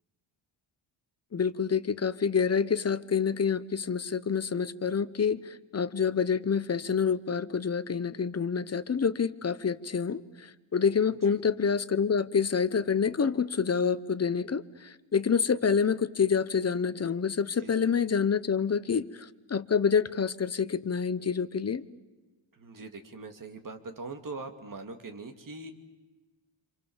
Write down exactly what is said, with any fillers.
बिल्कुल, देखिए काफ़ी गहराई के साथ कहीं न कहीं आपकी समस्या को मैं समझ पा रहा हूँ कि आप जो है बजट में फ़ैशन और उपहार को जो है कहीं न कहीं ढूँढना चाहते हो जो कि काफ़ी अच्छे हों। और देखिए मैं पूर्णतः प्रयास करूँगा आपकी सहायता करने का और कुछ सुझाव आपको देने का। लेकिन उससे पहले मैं कुछ चीज़ें आपसे जानना चाहूँगा। सबसे पहले मैं ये जानना चाहूँगा कि आपका बजट ख़ासकर से कितना है इन चीज़ों के लिए? जी, देखिए मैं सही बात बताऊँ तो आप मानोगे नहीं कि